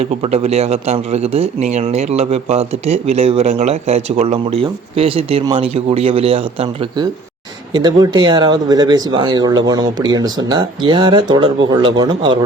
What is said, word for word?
கொடுக்கப்பட்ட விலையாகத்தான் இருக்குது. நீங்கள் நேரில் போய் பார்த்துட்டு விலை விவரங்களை கழிச்சு கொள்ள முடியும். பேசி தீர்மானிக்கக்கூடிய விலையாகத்தான் இருக்குது. இந்த வீட்டை யாராவது விலை பேசி வாங்கி கொள்ள வேணும் அப்படி என்று சொன்னால் யாரை தொடர்பு கொள்ள வேணும், அவர்கள்